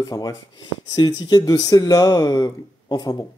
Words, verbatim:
Enfin bref, c'est l'étiquette de celle-là, euh... enfin bon.